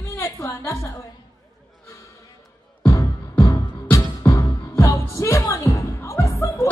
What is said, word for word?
minute one, that's that way. Yo, G-Money.